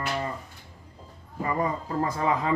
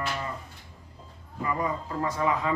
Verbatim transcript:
uh, apa permasalahan